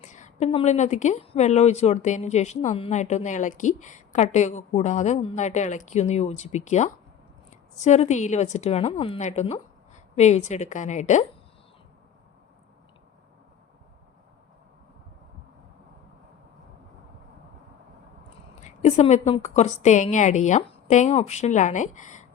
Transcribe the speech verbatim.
പിന്നെ നമ്മളിതിനകത്തേക്ക് വെള്ളം ഒഴിച്ച് കൊടുത്തതിന് ശേഷം നന്നായിട്ടൊന്ന് ഇളക്കി കട്ടയൊക്കെ കൂടാതെ നന്നായിട്ട് ഇളക്കി ഒന്ന് യോജിപ്പിക്കുക. ചെറു തീയിൽ വെച്ചിട്ട് വേണം നന്നായിട്ടൊന്ന് വേവിച്ചെടുക്കാനായിട്ട്. ഈ സമയത്ത് നമുക്ക് കുറച്ച് തേങ്ങ ആഡ് ചെയ്യാം. തേങ്ങ ഓപ്ഷനിലാണ്.